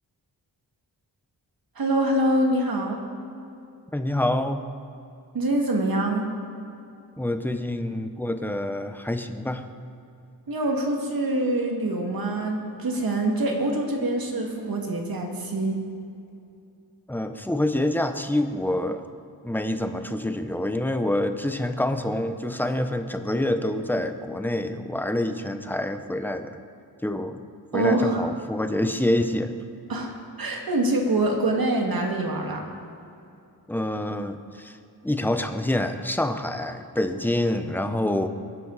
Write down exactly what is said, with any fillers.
h e l l o h e l l o 你好，哎，你好，你最近怎么样？我最近过得还行吧？你有出去旅游吗？之前这欧洲这边是复活节假期。呃，复活节假期我没怎么出去旅游，因为我之前刚从就三月份整个月都在国内玩了一圈才回来的，就回来正好哦，复活节歇一歇。那你去国国内哪里玩了？嗯、一条长线，上海、北京，然后